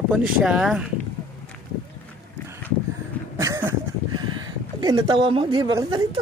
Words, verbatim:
po siya. Okay, natawa mo, di ba? Kalita dito.